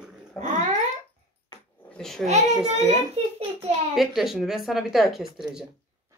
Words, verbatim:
Tamam mı? İşte şöyle evet, kestireyim. Bekle şimdi ben sana bir daha kestireceğim.